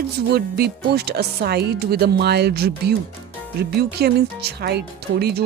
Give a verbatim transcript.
would be pushed aside with a mild rebuke. Rebuke here means chide, thodi jo